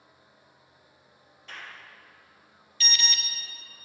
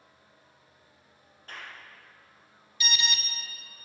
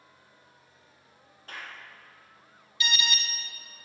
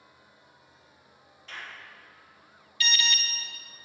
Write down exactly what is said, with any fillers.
(no speech)